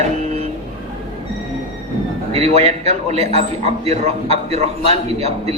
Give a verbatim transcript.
Diriwayatkan oleh Abi Abdirrahman ini Abdillah